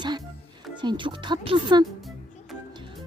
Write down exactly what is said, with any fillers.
Sen, sen çok tatlısın.